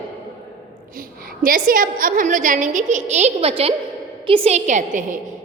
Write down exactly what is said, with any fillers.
जैसे अब अब हम लोग जानेंगे कि एक वचन किसे कहते हैं।